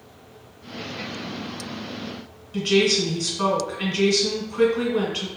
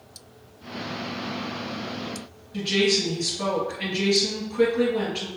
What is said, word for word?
To Jason he spoke, and Jason quickly went to